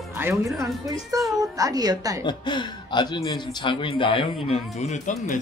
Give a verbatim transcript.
아영이를 안고 있어. 딸이에요, 딸. 아주는 지금 자고 있는데 아영이는 눈을 떴네.